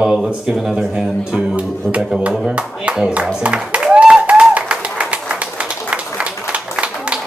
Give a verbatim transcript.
So let's give another hand to Rebecca Wolliver. That was awesome.